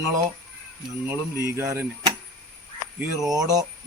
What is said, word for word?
ഞങ്ങളോ ഞങ്ങളും ലീഗുകാരന് ഈ റോഡോ